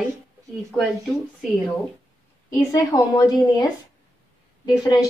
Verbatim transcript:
equal to zero is a homogeneous differential